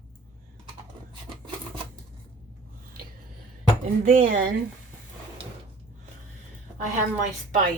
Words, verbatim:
And then I have my spice.